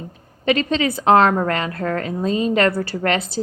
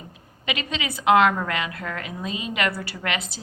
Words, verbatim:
But he put his arm around her and leaned over to rest his